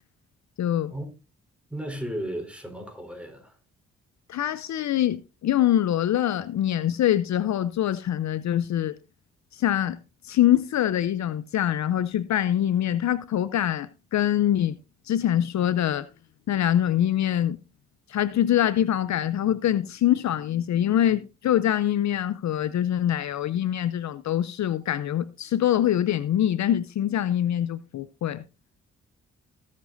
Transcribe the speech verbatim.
就哦，那是什么口味的？它是用罗勒碾碎之后做成的，就是像青色的一种酱，然后去拌意面，它口感跟你之前说的那两种意面差距最大的地方，我感觉它会更清爽一些，因为肉酱意面和就是奶油意面这种都是我感觉会吃多了会有点腻，但是青酱意面就不会。